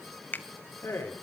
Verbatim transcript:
Hey.